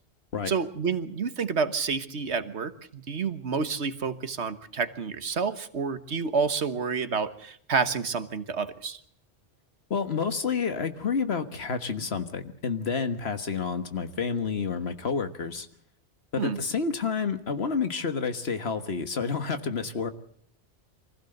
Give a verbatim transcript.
Right. So, when you think about safety at work, do you mostly focus on protecting yourself or do you also worry about passing something to others? Well, mostly I worry about catching something and then passing it on to my family or my coworkers. But at the Hmm. same time, I want to make sure that I stay healthy so I don't have to miss work.